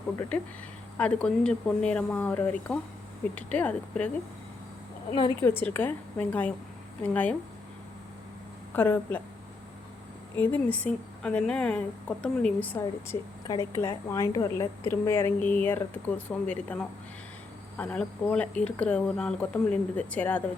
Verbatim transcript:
போட்டுட்டு அது கொஞ்சம் பொன்னிறமாக ஆகிற வரைக்கும் விட்டுட்டு அதுக்கு பிறகு நறுக்கி வச்சுருக்க வெங்காயம் வெங்காயம் கருவேப்பிலை இது மிஸ்ஸிங், அது என்ன கொத்தமல்லி மிஸ் ஆகிடுச்சு, கிடைக்கல, வாங்கிட்டு வரல, திரும்ப இறங்கி ஏறுறதுக்கு ஒரு சோம்பேறித்தனம், அதனால் போல் இருக்கிற ஒரு நாலு கொத்தமல்லி இருந்தது, சரி அதை